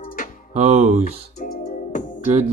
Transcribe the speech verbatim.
hose. Good